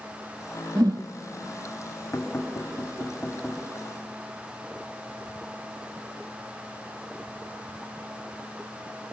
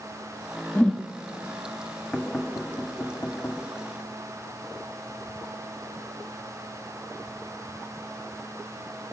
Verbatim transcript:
(no speech)